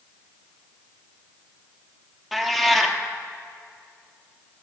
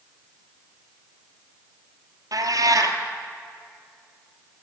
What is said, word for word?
(no speech)